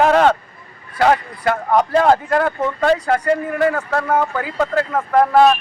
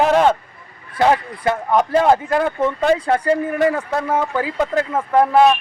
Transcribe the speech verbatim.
आपल्या अधिकारात कोणताही शासन निर्णय नसताना, परिपत्रक नसताना